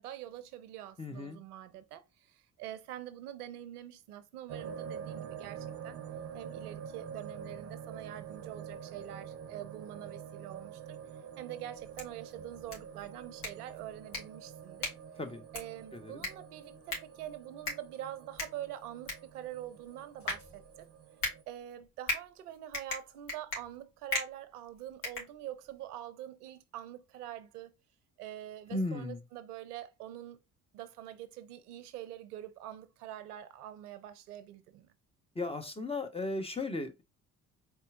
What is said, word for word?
da yol açabiliyor Hı aslında hı. uzun vadede. Eee, sen de bunu deneyimlemişsin aslında. Umarım da dediğin gibi gerçekten hem ileriki dönemlerinde sana yardımcı olacak şeyler, eee, bulmana vesile olmuştur hem de gerçekten o yaşadığın zorluklardan bir şeyler öğrenebilmişsindir. Tabii, Emm, teşekkür ederim. bununla birlikte peki, hani, bunun da biraz daha böyle anlık bir karar olduğundan da bahsettin. Eee, daha önce, böyle, hani, hayatında anlık kararlar aldığın oldu mu yoksa bu aldığın ilk anlık karardı, eee, ve Hımm. sonrasında, böyle, onun da sana getirdiği iyi şeyleri görüp anlık kararlar almaya başlayabildin mi? Ya, aslında, eee, şöyle